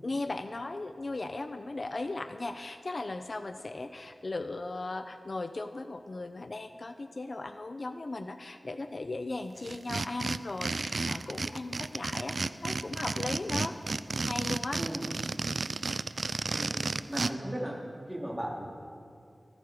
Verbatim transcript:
Nghe bạn nói như vậy á, mình mới để ý lại nha. Chắc là lần sau mình sẽ lựa ngồi chung với một người mà đang có cái chế độ ăn uống giống như mình á, để có thể dễ dàng chia nhau ăn rồi, ờ, cũng ăn ít lại á, thấy cũng hợp lý nữa, hay luôn á. Ừm. Mà không biết là khi mà bạn